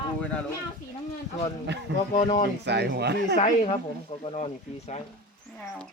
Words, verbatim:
ปูนะลูกสีน้ำเงินส่วนกกนมีสายหัวฟรีไซส์ครับผมกกนนี่ฟรีไซส์